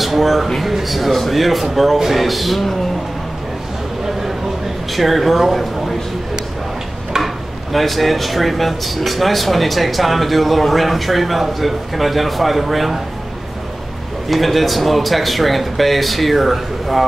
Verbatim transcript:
Work. This is a beautiful burl piece. Cherry burl. Nice edge treatment. It's nice when you take time and do a little rim treatment that can identify the rim. Even did some little texturing at the base here. Uh,